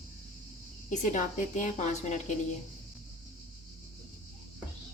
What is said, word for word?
इसे ढक देते हैं पाँच मिनट के लिए।